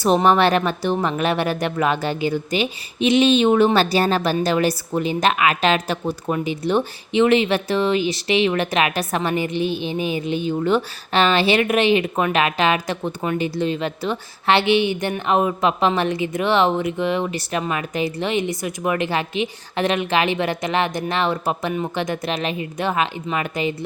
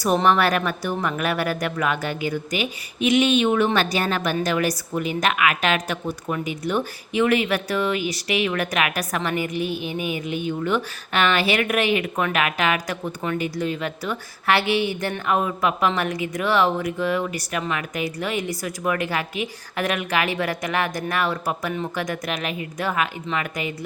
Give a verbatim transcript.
ಸೋಮವಾರ ಮತ್ತು ಮಂಗಳವಾರದ ಬ್ಲಾಗ್ ಆಗಿರುತ್ತೆ. ಇಲ್ಲಿ ಇವಳು ಮಧ್ಯಾಹ್ನ ಬಂದವಳೆ ಸ್ಕೂಲಿಂದ ಆಟ ಆಡ್ತಾ ಕೂತ್ಕೊಂಡಿದ್ಲು. ಇವಳು ಇವತ್ತು ಎಷ್ಟೇ ಇವಳ ಹತ್ರ ಆಟ ಸಾಮಾನು ಇರಲಿ ಏನೇ ಇರಲಿ ಇವಳು ಹೇರ್ ಡ್ರೈ ಹಿಡ್ಕೊಂಡು ಆಟ ಆಡ್ತಾ ಕೂತ್ಕೊಂಡಿದ್ಲು ಇವತ್ತು. ಹಾಗೆ ಇದನ್ನು ಅವ್ರ ಪಪ್ಪ ಮಲಗಿದ್ರು, ಅವ್ರಿಗೂ ಡಿಸ್ಟರ್ಬ್ ಮಾಡ್ತಾಯಿದ್ಲು. ಇಲ್ಲಿ ಸ್ವಿಚ್ ಬೋರ್ಡಿಗೆ ಹಾಕಿ ಅದರಲ್ಲಿ ಗಾಳಿ ಬರುತ್ತಲ್ಲ ಅದನ್ನು ಅವ್ರ ಪಪ್ಪನ ಮುಖದ ಹತ್ರ ಎಲ್ಲ ಹಿಡಿದು ಹಾ ಇದು ಮಾಡ್ತಾಯಿದ್ಲು.